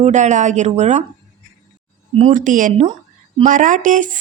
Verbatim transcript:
ರೂಢಳಾಗಿರುವ ಮೂರ್ತಿಯನ್ನು ಮರಾಠೆ